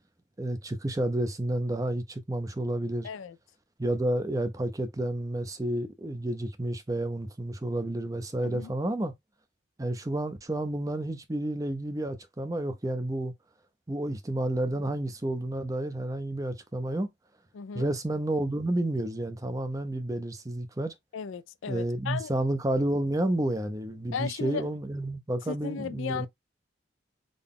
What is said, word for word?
e, çıkış adresinden daha iyi çıkmamış olabilir. Evet. Ya da yani paketlenmesi e, gecikmiş veya unutulmuş olabilir Hı vesaire hı. falan ama yani şu an şu an bunların hiçbiriyle ilgili bir açıklama yok. Yani bu bu o ihtimallerden hangisi olduğuna dair herhangi bir açıklama yok. Hı hı. Resmen ne olduğunu bilmiyoruz. Yani tamamen bir belirsizlik var. Evet, evet. Ee, Ben insanlık hali olmayan bu yani. Bir, bir ben şey şimdi olmayan mutlaka bir, sizinle bir bir yan